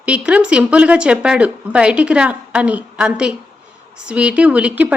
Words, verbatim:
విక్రమ్ సింపుల్గా చెప్పాడు, బయటికి రా అని. అంతే. స్వీటీ ఉలిక్కి